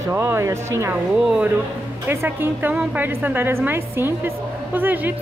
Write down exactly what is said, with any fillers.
joias, tinha ouro. Esse aqui então é um par de sandálias mais simples. Os egípcios